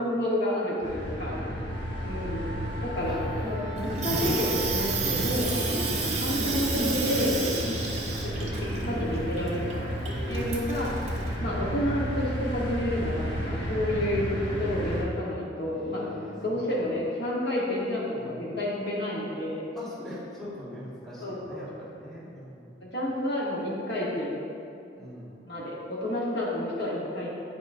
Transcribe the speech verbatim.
本当が入ってるとか、うん、だからもう難しいことじゃなくて、簡単にできるっていうのが、まあ、大人として始めるのは、そういうことをやるためにと、まあ、どうしてもね、さんかい転ジャンプとか絶対飛べないんで、まあ、それはちょっとね、難しいよね、やっぱりね。うん、ジャンプはもういっかい転まで、大人スタートの人はいっかい転。